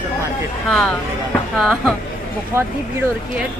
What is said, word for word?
Market. हाँ हाँ बहुत ही भीड़ हो रखी है।